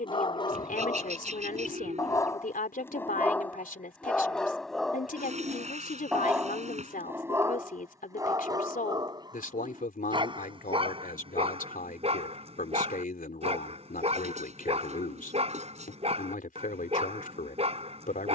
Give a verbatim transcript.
Leonis and amateurs to an understanding, with the object of buying impressionist pictures, then to get the painters to divide among themselves the proceeds of the pictures sold. This life of mine I guard as God's high gift, from scathe and ruin not greatly care to lose. I might have fairly charged for it, but I